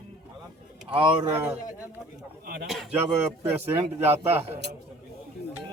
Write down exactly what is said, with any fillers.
और जब पेशेंट जाता है